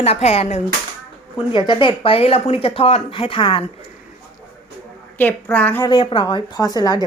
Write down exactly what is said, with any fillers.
นะแผ่หนึ่งคุณเดี๋ยวจะเด็ดไปแล้วพรุ่งนี้จะทอดให้ทานเก็บล้างให้เรียบร้อยพอเสร็จแล้วเดี๋ยว